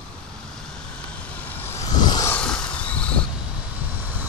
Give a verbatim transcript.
(no speech)